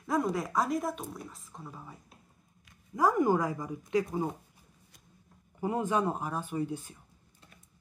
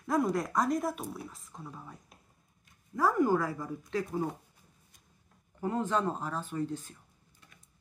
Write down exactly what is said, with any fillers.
なので姉だと思います、この場合。何のライバルってこのこの座の争いですよ。